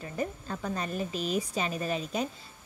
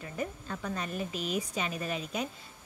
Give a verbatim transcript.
അപ്പം നല്ല ടേസ്റ്റാണ് ഇത് കഴിക്കാൻ.